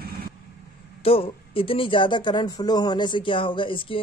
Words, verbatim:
तो इतनी ज़्यादा करंट फ्लो होने से क्या होगा, इसकी